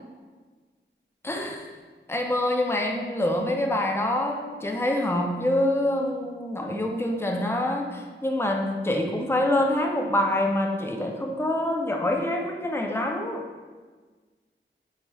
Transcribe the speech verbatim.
Em ơi, nhưng mà em lựa mấy cái bài đó chị thấy hợp với nội dung chương trình á, nhưng mà chị cũng phải lên hát một bài mà chị lại không có giỏi hát mấy cái này lắm.